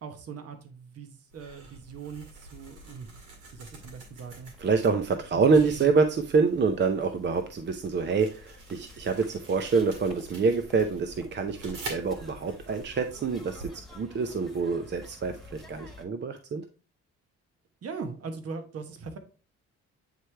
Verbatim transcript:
auch so eine Art Vis- äh, Vision zu, hm, wie soll ich das am besten sagen? Vielleicht auch ein Vertrauen in dich selber zu finden und dann auch überhaupt zu wissen, so hey, ich, ich habe jetzt eine Vorstellung davon, was mir gefällt und deswegen kann ich für mich selber auch überhaupt einschätzen, was jetzt gut ist und wo Selbstzweifel vielleicht gar nicht angebracht sind. Ja, also du, du hast es perfekt